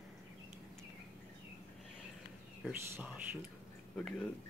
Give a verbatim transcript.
Here's Sasha again.